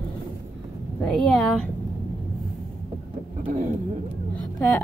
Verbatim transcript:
But yeah. But